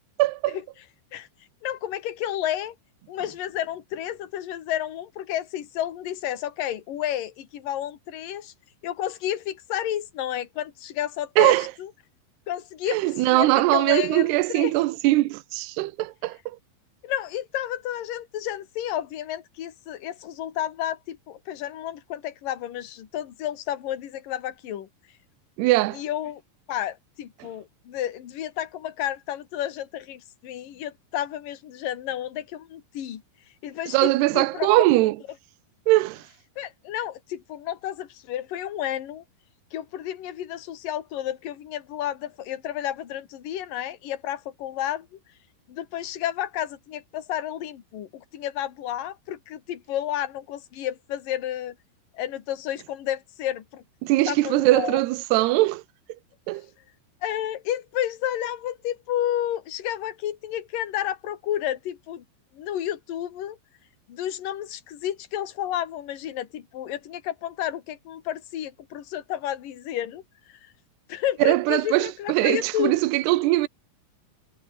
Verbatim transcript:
Não, como é que aquele é? Umas vezes eram três, outras vezes eram um, porque é assim, se ele me dissesse, ok, o é equivale a um três, eu conseguia fixar isso, não é? Quando chegasse ao texto, conseguia perceber. Não, normalmente nunca é assim tão simples. Não, e estava toda a gente dizendo sim, obviamente que esse, esse resultado dá tipo, já não me lembro quanto é que dava, mas todos eles estavam a dizer que dava aquilo. Yeah. E eu, pá, tipo, de, devia estar com uma cara, estava toda a gente a rir-se de mim e eu estava mesmo dizendo, não, onde é que eu me meti? E depois estás a pensar como? Não, tipo, não estás a perceber, foi um ano que eu perdi a minha vida social toda, porque eu vinha do lado da, eu trabalhava durante o dia, não é? Ia para a faculdade, depois chegava a casa, tinha que passar a limpo o que tinha dado lá, porque tipo, eu lá não conseguia fazer uh, anotações como deve de ser. Tinhas que ir fazer a tradução. Uh, e depois olhava, tipo, chegava aqui e tinha que andar à procura, tipo, no YouTube, dos nomes esquisitos que eles falavam. Imagina, tipo, eu tinha que apontar o que é que me parecia que o professor estava a dizer. Era para depois descobrir o que é que ele tinha